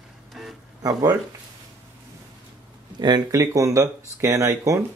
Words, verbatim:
abort and click on the scan icon.